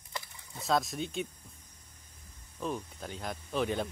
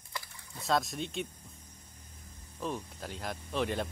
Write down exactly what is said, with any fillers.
besar sedikit. Oh, kita lihat. Oh, dia